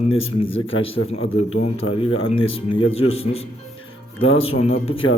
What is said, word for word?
anne isminizi, karşı tarafın adı, doğum tarihi ve anne ismini yazıyorsunuz. Daha sonra bu kağıt